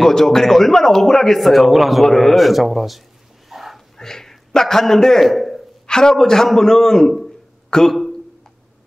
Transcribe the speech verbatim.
거죠. 그러니까 네. 얼마나 억울하겠어요. 억울하죠. 그거를. 네, 진짜 억울하지. 딱 갔는데 할아버지 한 분은 그